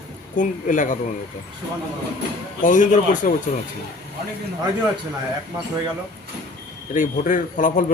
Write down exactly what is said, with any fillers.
কোন এলাকা তোমার এটা? কতদিন ধরে পরিষ্কার পরিচ্ছন্ন হচ্ছে? অনেকদিন হয়নি, হচ্ছে না, এক মাস হয়ে গেল। এটা ভোটের ফলাফল